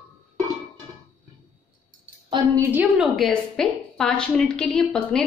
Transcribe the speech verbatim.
और medium low gas पे पाँच मिनट के लिए पकने